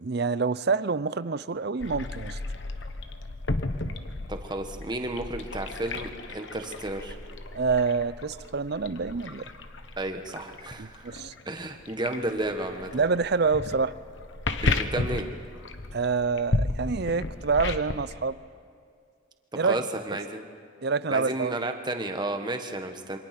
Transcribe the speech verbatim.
يعني لو سهل ومخرج مشهور قوي ممكن قشطة. طب خلاص، مين المخرج بتاع فيلم انترستيلر؟ آه كريستوفر نولان باين ولا ايه؟ ايوه صح. بص جامدة اللعبة عامة. اللعبة دي حلوة قوي بصراحة. جبتها منين؟ آه يعني كنت بلعبها زمان مع اصحابي. طب ايه رايك خلاص احنا عايزين ايه رايك نلعبها عايزين سوا؟ العاب تانية. اه ماشي، انا مستني.